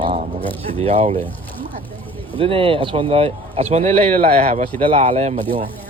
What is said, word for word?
Ah, maka sidi yao le. Itu ni aswan dah aswan ni leh leh lah ya, pas sida lah leh madiun.